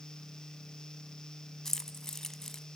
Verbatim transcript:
(no speech)